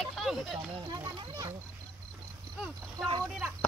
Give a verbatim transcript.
Châu đi ạ.